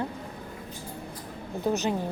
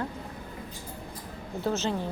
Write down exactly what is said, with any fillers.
в довжині.